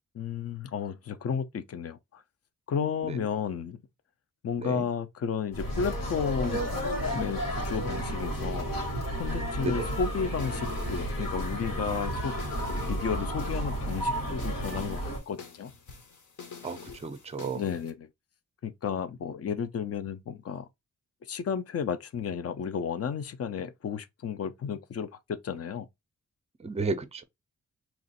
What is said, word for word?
음. 어 진짜 그런 것도 있겠네요. 네네. 그러면 네. 뭔가 그런 이제 플랫폼의 구조 방식에서 콘텐츠 네네. 소비 방식들 그러니까 우리가 소 미디어를 소비하는 방식들이 변한 것 같거든요. 아 그쵸, 그쵸. 네네네. 그러니까 뭐 예를 들면은 뭔가 시간표에 맞추는 게 아니라 우리가 원하는 시간에 보고 싶은 걸 보는 구조로 바뀌었잖아요. 네 그쵸.